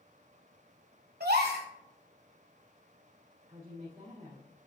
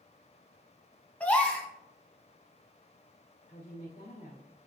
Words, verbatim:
How do you make that out?